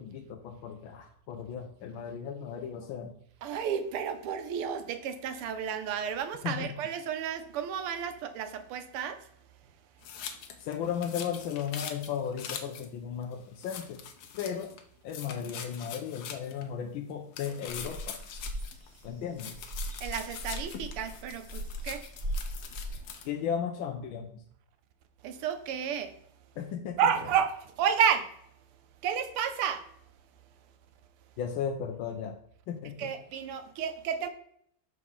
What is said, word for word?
Poquito, pues porque, ah, por Dios, el Madrid es el Madrid, o sea... Ay, pero por Dios, ¿de qué estás hablando? A ver, vamos a ver cuáles son las... ¿Cómo van las, las apuestas? Seguramente el Barcelona es el favorito porque tiene un mejor presente, pero el Madrid es el Madrid, o sea, es el mejor equipo de Europa, ¿me entiendes? En las estadísticas, pero pues, ¿qué? ¿Quién lleva más Champions? ¿Eso qué? Oigan, ¿qué les pasa? Ya se despertó ya. Es que vino, ¿qué, qué te